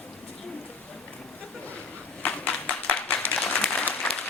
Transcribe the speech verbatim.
(no speech)